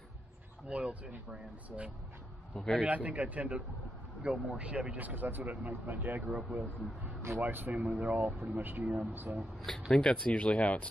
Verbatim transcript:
loyal to any brand. So, well, I mean, cool. I think I tend to go more Chevy just because that's what my, my dad grew up with, and my wife's family, they're all pretty much G M. So I think that's usually how it's